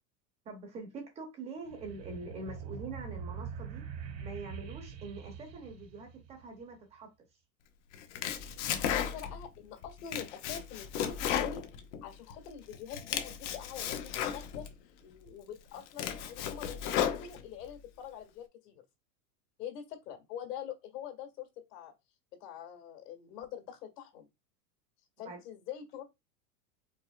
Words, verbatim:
طب في التيك توك ليه ال- ال- المسؤولين عن المنصة دي ما يعملوش ان اساسا الفيديوهات التافهة دي ما تتحطش؟ الفكرة بقى ان اصلا الاساس ان الفيديو عشان خاطر الفيديوهات دي بتدي اعلى نسبة مشاهدة، وبتأصلا هما بيخلوا العيلة تتفرج على فيديوهات كتير. هي دي الفكرة، هو ده هو ده السورس بتاع بتاع المصدر الدخل بتاعهم. فانت وبعد ازاي تروح